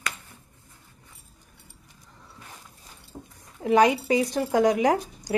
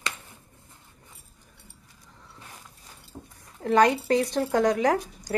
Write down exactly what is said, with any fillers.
light pastel color la